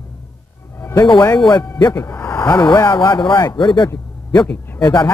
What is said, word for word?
Single wing with Bukic. Coming way out wide to the right. Rudy Bukic. Bukic is at